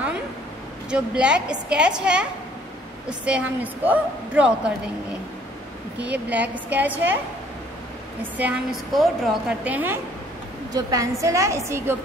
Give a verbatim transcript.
हम जो black sketch है उससे हम इसको ड्रॉ कर देंगे, क्योंकि ये ब्लैक स्केच है, इससे हम इसको ड्रॉ करते हैं। जो पेंसिल है इसी के